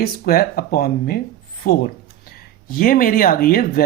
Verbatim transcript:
square upon में four, ये मेरी आ गई है